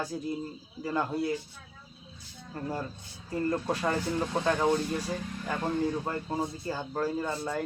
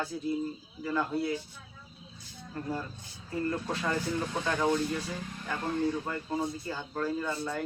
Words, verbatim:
আছে ঋণ দেনা হয়ে আপনার তিন লক্ষ সাড়ে তিন লক্ষ টাকা উড়ে গেছে। এখন নিরুপায়, কোনো দিকে হাত বাড়ায়নি। আর লাইন